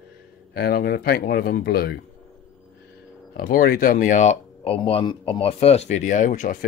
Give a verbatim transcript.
and I'm going to paint one of them blue. I've already done the art on one on my first video, which I